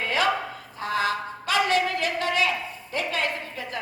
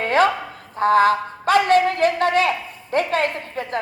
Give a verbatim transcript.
자, 빨래는 옛날에 냇가에서 굽혔잖아요.